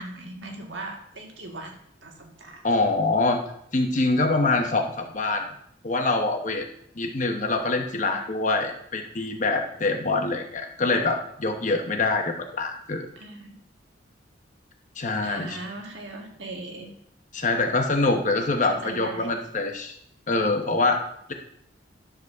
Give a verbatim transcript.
อา หมาย หมายถึงว่าเล่นกี่วันต่อสัปดาห์? อ๋อ จริง ๆ ก็ประมาณ สองสาม วัน เพราะว่าเราอะเวตนิดหนึ่ง แล้วเราก็เล่นกีฬาด้วย ไปตีแบด เตะบอล อะไรอย่างเงี้ย ก็เลยแบบยกเยอะไม่ได้ เดี๋ยวมันล้าเกิน อา ใช่ อา ช โอเค ๆ ใช่ แต่ก็สนุก แต่ก็คือแบบพอยกแล้วมัน stretch เออ เพราะว่า ล